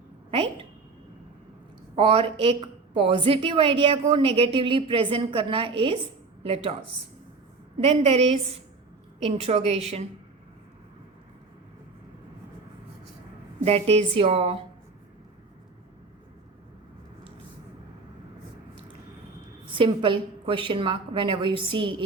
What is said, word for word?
Right. और एक positive idea को नेगेटिवली प्रेजेंट करना is लेटोस। Then there is interrogation, that is your simple question mark whenever you see